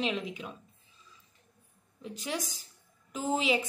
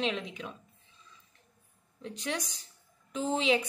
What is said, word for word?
எழுதிக்கிறோம் which is two x